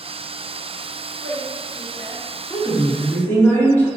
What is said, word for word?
Everything owned.